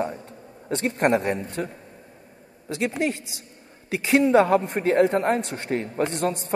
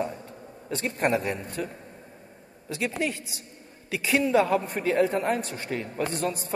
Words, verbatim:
Es gibt keine Rente. Es gibt nichts. Die Kinder haben für die Eltern einzustehen, weil sie sonst